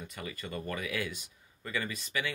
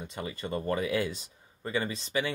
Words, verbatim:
and tell each other what it is, we're going to be spinning